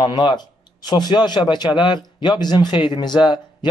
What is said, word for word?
Anlar, sosial şəbəkələr ya bizim xeyrimizə,